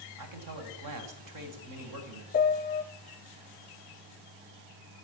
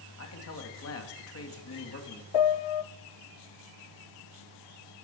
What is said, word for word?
I can tell at a glance the trades of many workmen.